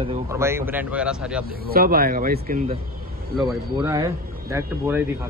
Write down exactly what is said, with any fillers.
और भाई ब्रांड वगैरह सारे आप देख लो, सब आएगा भाई इसके अंदर। लो भाई बोरा है, डायरेक्ट बोरा ही दिखा